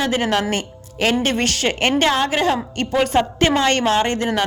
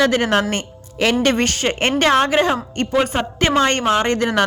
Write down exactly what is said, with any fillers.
തിന് നന്ദി. എന്റെ വിഷ് എന്റെ ആഗ്രഹം ഇപ്പോൾ സത്യമായി മാറിയതിന് നന്ദി.